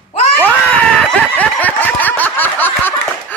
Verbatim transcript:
(no speech)